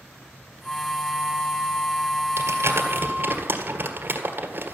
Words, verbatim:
(no speech)